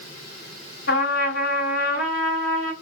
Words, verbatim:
(no speech)